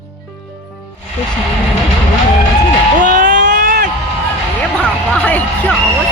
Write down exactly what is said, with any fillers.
তো সিঁড়ি নামা শুরু হয়ে গেছে। এ বাবা, কি অবস্থা!